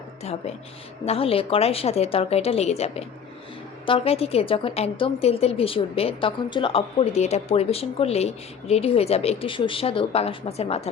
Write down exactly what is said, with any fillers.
করতে হবে, না হলে কড়াইয়ের সাথে তরকারিটা লেগে যাবে। তরকারি থেকে যখন একদম তেল তেল ভেসে উঠবে তখন চুলা অফ করে দিয়ে এটা পরিবেশন করলেই রেডি হয়ে যাবে একটি সুস্বাদু পাঙাশ মাছের মাথা।